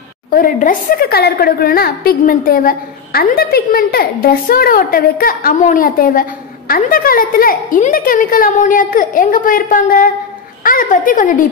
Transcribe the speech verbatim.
ஒரு ட்ரெஸ்ஸுக்கு கலர் கொடுக்கணும்னா பிக்மெண்ட் தேவை. அந்த பிக்மெண்ட்டை ட்ரெஸ்ஸோட ஒட்ட வைக்க அமோனியா தேவை. அந்த காலத்துல இந்த கெமிக்கல் அமோனியாக்கு எங்க போயிருப்பாங்க? அதை பத்தி கொஞ்சம்